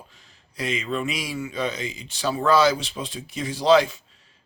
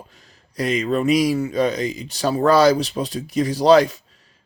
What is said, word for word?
a Ronin, uh, a samurai, was supposed to give his life